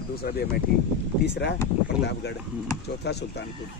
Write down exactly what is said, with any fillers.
दूसरा भी अमेठी, तीसरा प्रतापगढ़, चौथा सुल्तानपुर।